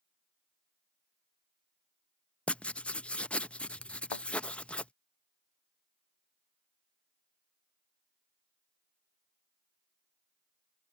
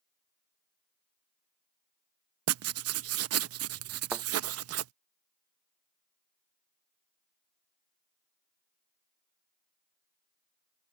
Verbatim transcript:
(no speech)